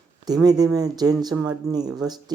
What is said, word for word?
ધીમે ધીમે જૈન સમાજની વસ્તી